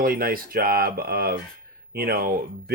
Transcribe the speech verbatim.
really nice job of, you know,